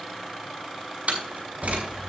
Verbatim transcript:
(no speech)